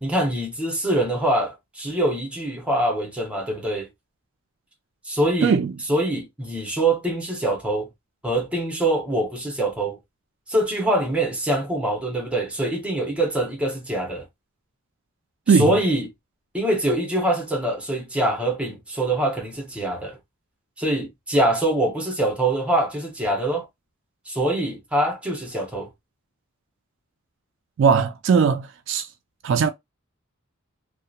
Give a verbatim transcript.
你看以兹四人的话，只有一句话为证嘛，对不对？所以，嗯，所以乙说丁是小偷，和丁说我不是小偷，这句话里面相互矛盾，对不对？所以一定有一个真，一个是假的。所对，以，因为只有一句话是真的，所以甲和丙说的话肯定是假的。所以甲说我不是小偷的话就是假的咯，所以他就是小偷。哇，这是好像